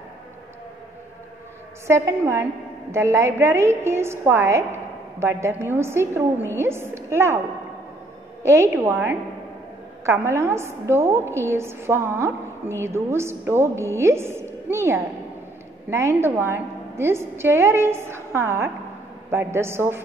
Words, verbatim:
seven one. The library is quiet, but the music room is loud. eight one. Kamala's dog is far, Nidhu's dog is near. ninth one. This chair is hard, but the sofa